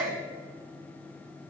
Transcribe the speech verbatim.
(no speech)